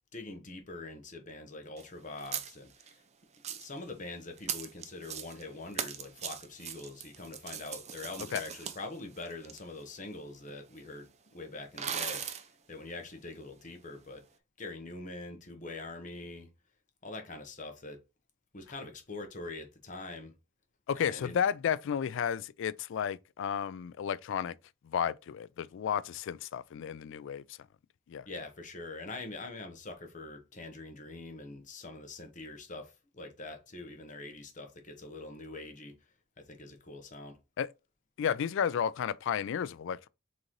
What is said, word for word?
digging deeper into bands like Ultravox and some of the bands that people would consider one-hit wonders, like Flock of Seagulls, you come to find out their albums okay. are actually probably better than some of those singles that we heard way back in the day, that when you actually dig a little deeper. But Gary Newman, Tubeway Army, all that kind of stuff that was kind of exploratory at the time. Okay, so that definitely has its like um, electronic vibe to it. There's lots of synth stuff in the in the new wave sound. Yeah, yeah, for sure. And I, I mean, I'm a sucker for Tangerine Dream and some of the synthier stuff like that too. Even their eighties stuff that gets a little new agey, I think, is a cool sound. Uh, yeah, these guys are all kind of pioneers of electro